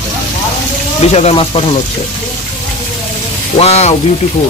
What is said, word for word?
বিশ হাজার মাছ পাঠানো হচ্ছে। Wow beautiful.